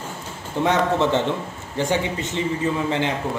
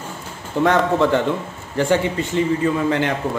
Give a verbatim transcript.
तो मैं आपको बता दूं, जैसा कि पिछली वीडियो में मैंने आपको